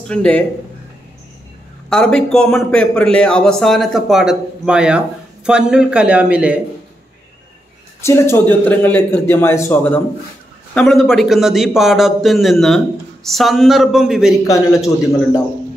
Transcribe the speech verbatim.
ിന്റെ Arabic common പേപ്പറിലെ അവസാനത്തെ പാഠമായ ഫന്നുൽ കലാമിലെ ചില ചോദ്യോത്തരങ്ങളിലേക്ക് കൃത്യമായ സ്വാഗതം. നമ്മളിന്ന് പഠിക്കുന്നത് ഈ പാഠത്തിൽ നിന്ന് സന്ദർഭം വിവരിക്കാനുള്ള ചോദ്യങ്ങൾ ഉണ്ടാവും.